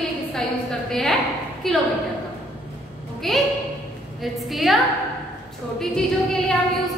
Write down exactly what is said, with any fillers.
इसका यूज करते हैं किलोमीटर का। Okay, it's clear. छोटी चीजों के लिए हम यूज